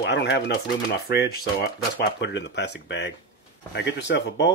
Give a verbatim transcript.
I don't have enough room in my fridge, so I, that's why I put it in the plastic bag. Now get yourself a bowl.